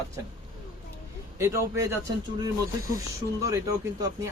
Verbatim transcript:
পাচ্ছেন। এটাও পেয়ে যাচ্ছেন চুড়ির মধ্যে খুব সুন্দর, এটাও কিন্তু আপনি